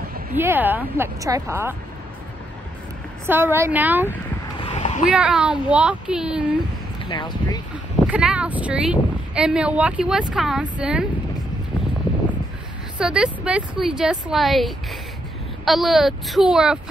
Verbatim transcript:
Yeah, like a tripod. So right now, we are um, walking Canal Street. Canal Street in Milwaukee, Wisconsin. So this is basically just like a little tour of